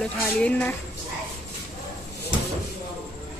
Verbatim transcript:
uthwala yena